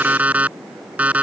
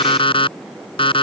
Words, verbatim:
(no speech)